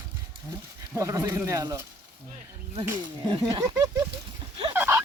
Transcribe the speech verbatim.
Parang yun niya, lo.